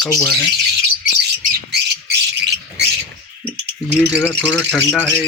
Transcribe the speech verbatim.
रखा हुआ है। ये जगह थोड़ा ठंडा है।